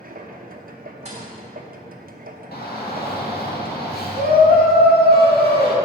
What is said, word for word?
(no speech)